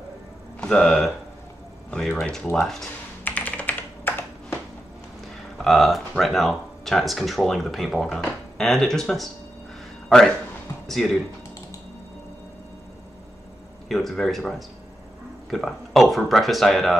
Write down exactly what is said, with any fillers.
the, let me right to left. Uh, right now, chat is controlling the paintball gun, and it just missed. All right, see you, dude. He looks very surprised. Goodbye. Oh, for breakfast I had uh,